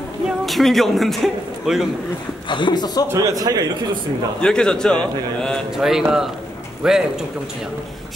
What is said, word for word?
김민기 없는데? 어이가 없네. 아, 민기 있었어? 저희가 사이가 이렇게 좋습니다. 이렇게 좋죠? 네, 네. 저희가 왜 우정뿅 치냐?